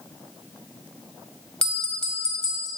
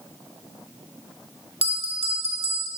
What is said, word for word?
(no speech)